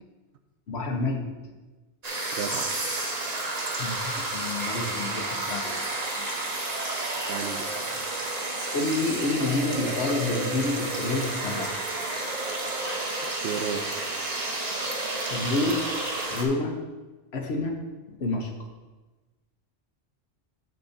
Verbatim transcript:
بحر ميت. جدع. يعني قول لي ايه المناطق اللي غير تقديم التغيير في الطبيعة؟ اختيارات. اسطنبول، روما، اثينا، دمشق.